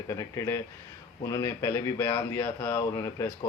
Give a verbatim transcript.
Connected है। उन्होंने पहले भी बयान दिया था, उन्होंने प्रेस